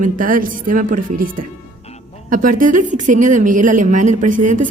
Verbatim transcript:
del sistema porfirista. A partir del sexenio de Miguel Alemán, el presidente